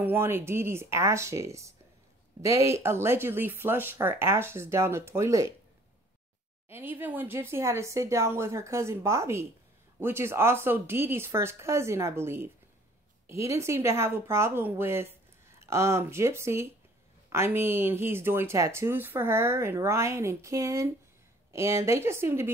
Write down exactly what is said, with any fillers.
wanted Dee Dee's ashes. They allegedly flushed her ashes down the toilet. And even when Gypsy had to sit down with her cousin Bobby, which is also Dee Dee's first cousin, I believe, he didn't seem to have a problem with um, Gypsy. I mean, he's doing tattoos for her and Ryan and Ken. And they just seem to be